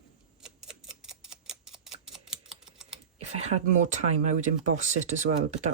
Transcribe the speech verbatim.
If I had more time, I would emboss it as well, but that